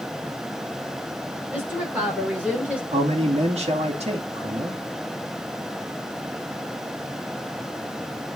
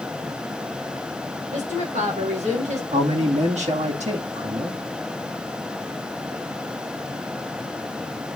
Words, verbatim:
Mister Micawber resumed his... How many men shall I take, Colonel?